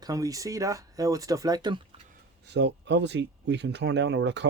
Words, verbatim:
Can we see that, how it's deflecting? So obviously we can turn down our record